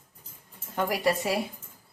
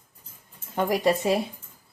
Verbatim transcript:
हवे तसे